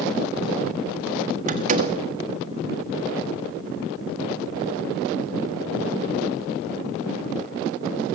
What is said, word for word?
(no speech)